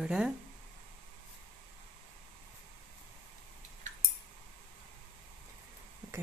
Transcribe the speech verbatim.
Böyle.